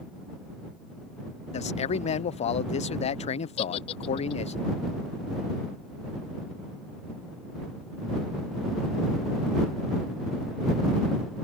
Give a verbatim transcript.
Thus, every man will follow this or that train of thought according as